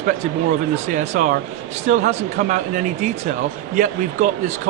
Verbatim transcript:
expected more of in the C S R still hasn't come out in any detail, yet we've got this